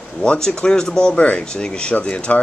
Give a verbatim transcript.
Once it clears the ball bearings, then you can shove the entire